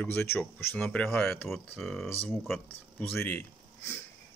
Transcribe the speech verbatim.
рюкзачок, потому что напрягает вот звук от пузырей.